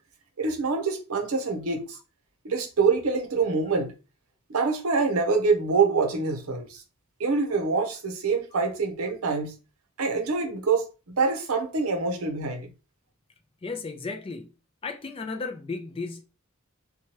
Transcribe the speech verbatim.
It is not just punches and kicks, it is storytelling through movement. That is why I never get bored watching his films. Even if I watch the same fight scene ten times, I enjoy it because there is something emotional behind it. Yes, exactly. I think another big dis